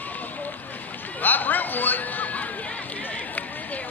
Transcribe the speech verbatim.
By Brentwood.